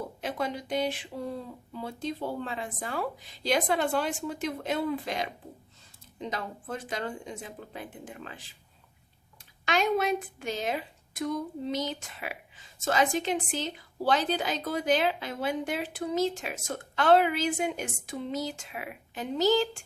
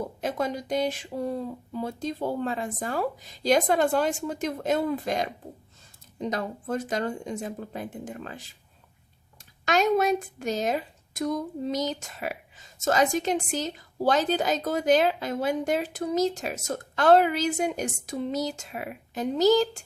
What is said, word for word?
é quando tens um motivo ou uma razão, e essa razão, esse motivo é um verbo. Então, vou te dar um exemplo para entender mais. I went there to meet her. So as you can see, why did I go there? I went there to meet her. So our reason is to meet her. And meet